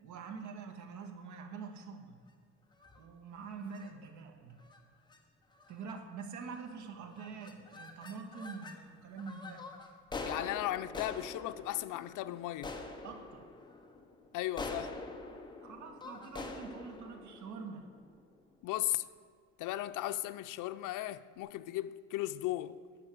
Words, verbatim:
وعاملها بقى ما تعملهاش بميه، اعملها بشوربه ومعاها مرق الدجاج تجرح، بس اهم حاجه تفرش الارضيه ايه طماطم وكلام من ده. يعني انا لو عملتها بالشوربه بتبقى احسن ما عملتها بالميه اكتر. ايوه فاهم. خلاص لو كده ممكن تقول طريقه الشاورما. بص انت بقى لو انت عاوز تعمل شاورما ايه ممكن تجيب كيلو صدور